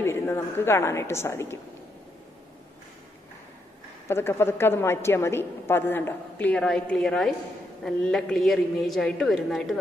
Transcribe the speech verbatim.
വരുന്നത് നമുക്ക് കാണാനായിട്ട് സാധിക്കും. പതുക്കെ പതുക്കെ അത് മാറ്റിയാൽ മതി. അപ്പം അത് കണ്ടോ ക്ലിയറായി ക്ലിയറായി നല്ല ക്ലിയർ ഇമേജ് ആയിട്ട് വരുന്നതായിട്ട്